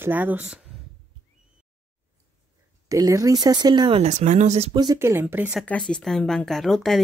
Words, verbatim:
lados. Telerisa se lava las manos después de que la empresa casi está en bancarrota